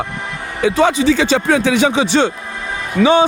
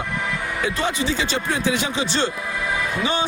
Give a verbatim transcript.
Et toi, tu dis que tu es plus intelligent que Dieu. Non,